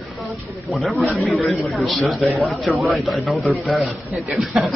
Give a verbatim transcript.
Whenever I meet anyone who says they like to write, I know they're bad.